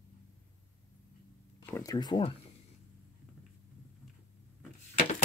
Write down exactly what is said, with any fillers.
zero point three four.